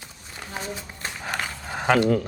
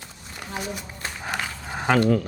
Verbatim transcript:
หั่น